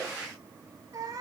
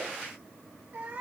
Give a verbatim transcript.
(no speech)